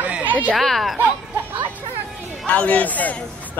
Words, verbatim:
Good job. Alice.